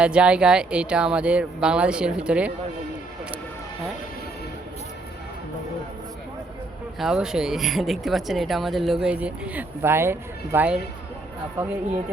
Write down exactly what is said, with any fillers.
জায়গায়, এটা আমাদের বাংলাদেশের ভিতরে। হ্যাঁ হ্যাঁ অবশ্যই দেখতে পাচ্ছেন এটা আমাদের লোগো। এই যে ভাই ভাইয়ের পকেট ইয়েতে